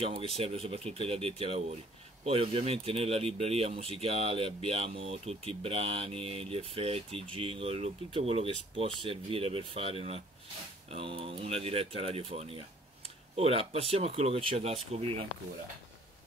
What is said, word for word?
diciamo che serve soprattutto agli addetti ai lavori. Poi ovviamente nella libreria musicale abbiamo tutti i brani, gli effetti, i jingle, tutto quello che può servire per fare una, una diretta radiofonica. Ora passiamo a quello che c'è da scoprire ancora.